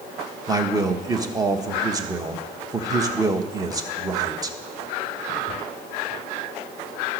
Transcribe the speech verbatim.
Thy will is all for his will, for his will is right.